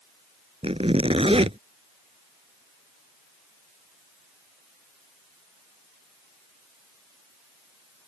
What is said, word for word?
(no speech)